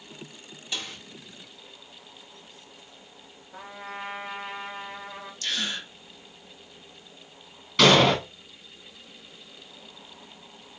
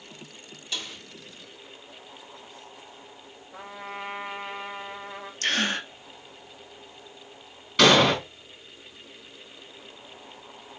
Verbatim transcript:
(no speech)